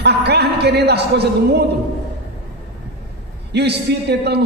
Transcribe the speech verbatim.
A carne querendo as coisas do mundo e o Espírito tentando